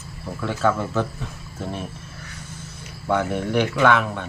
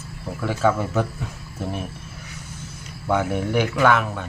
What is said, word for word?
ผมก็เลยกลับไปเบิดตัวนี้บาดเลขล่างบัด